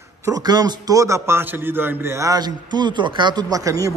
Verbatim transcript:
Trocamos toda a parte ali da embreagem, tudo trocado, tudo bacaninha.